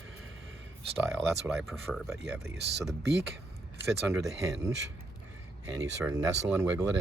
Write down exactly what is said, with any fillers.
style. That's what I prefer, but you have these. So the beak fits under the hinge, and you sort of nestle and wiggle it in.